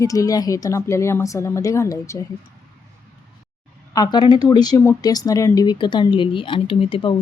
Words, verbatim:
घेतलेली आहेत आणि आपल्याला या मसाल्यामध्ये घालायचे आहेत. आकाराने थोडीशी मोठी असणारी अंडी विकत आणलेली आणि तुम्ही ते पाहू